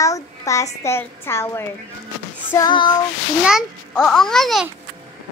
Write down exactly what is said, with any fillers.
Cloud Pastel Tower. So, tingnan. Oo nga eh.